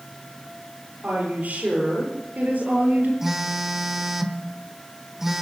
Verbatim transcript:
Are you sure it is all you do?